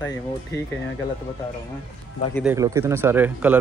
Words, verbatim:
सही है वो, ठीक है, यहाँ गलत बता रहा हूँ मैं। बाकी देख लो कितने सारे कलर